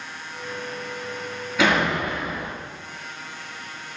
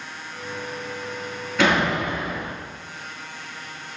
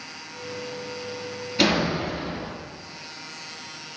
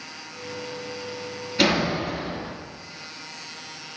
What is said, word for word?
(no speech)